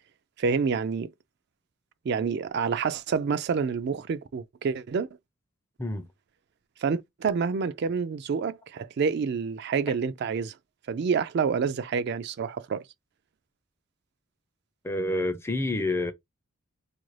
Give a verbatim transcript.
فاهم يعني؟ يعني على حسب مثلا المخرج وكده. مم. فانت مهما كان ذوقك هتلاقي الحاجة اللي انت عايزها، فدي احلى والذ حاجة يعني الصراحة في رأيي. آه، في